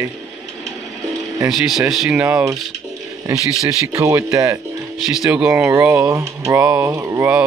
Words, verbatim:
And she says she knows. And she says she cool with that. She still going roll, roll, roll.